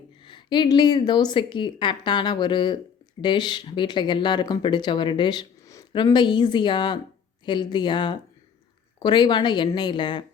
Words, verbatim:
இட்லி தோசைக்கு ஆப்டான ஒரு டிஷ், வீட்டில் எல்லாருக்கும் பிடிச்ச ஒரு டிஷ். ரொம்ப ஈஸியாக, ஹெல்த்தியாக, குறைவான எண்ணெயில்